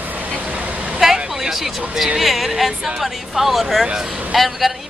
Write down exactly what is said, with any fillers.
Thankfully, she she did, and somebody followed her, and we got an email.